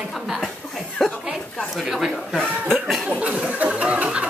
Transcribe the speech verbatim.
And come back. Okay. Okay. Got it. Okay.